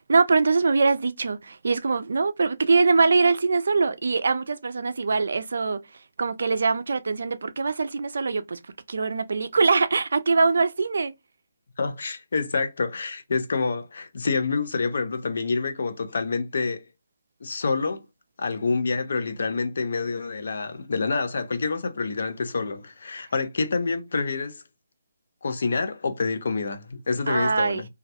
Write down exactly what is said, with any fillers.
No, pero entonces me hubieras dicho. Y es como, no, pero ¿qué tiene de malo ir al cine solo? Y a muchas personas igual eso como que les llama mucho la atención de ¿por qué vas al cine solo? Yo, pues porque quiero ver una película. ¿A qué va uno al cine? ¿no? Exacto. Es como, sí, a mí me gustaría, por ejemplo, también irme como totalmente solo a algún viaje, pero literalmente en medio de la, de la nada. O sea, cualquier cosa, pero literalmente solo. Ahora, ¿qué también prefieres, cocinar o pedir comida? Eso también está bueno. Ay.